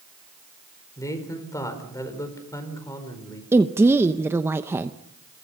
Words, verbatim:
Nathan thought that it looked uncommonly. Indeed, Little Whitehead.